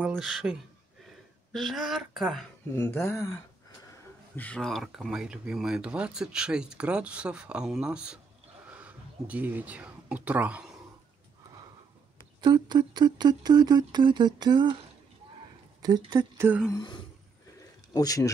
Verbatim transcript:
Малыши, жарко, да, жарко, мои любимые, двадцать шесть градусов, а у нас девять утра. Очень